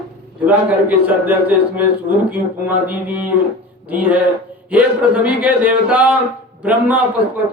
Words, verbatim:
चुरा करके सर से इसमें सूर्य की उपमा दी दी दी है। हे पृथ्वी के देवता ब्रह्मा